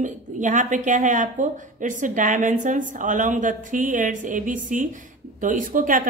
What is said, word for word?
यहाँ पे क्या है आपको, it's dimensions along the three ads A B C. तो इसको क्या